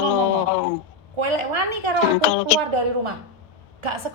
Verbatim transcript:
Ngomong-ngomong, kowe lek wani karo aku keluar dari rumah, gak